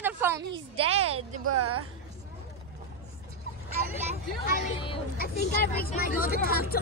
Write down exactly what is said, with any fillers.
The phone, he's dead, bruh. I, I, I think I rigged my